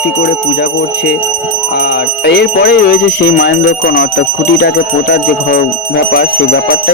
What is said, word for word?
করে পূজা করছে। আর এরপরেই রয়েছে সেই মাহেন্দ্রক্ষণ অর্থাৎ খুঁটিটাকে পোতার যে ব্যাপার, সেই ব্যাপারটা